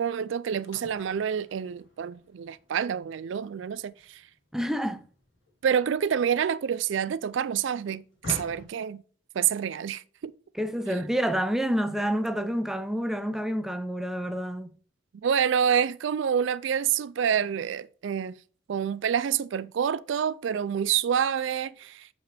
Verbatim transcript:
un momento que le puse la mano en, en, bueno, en la espalda o en el lomo, no lo sé. Pero creo que también era la curiosidad de tocarlo, ¿sabes? De saber que fuese real. ¿Qué se sentía también? O sea, nunca toqué un canguro, nunca vi un canguro, de verdad. Bueno, es como una piel súper, eh, eh, con un pelaje súper corto, pero muy suave.